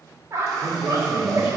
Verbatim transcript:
Quit rushing, dog.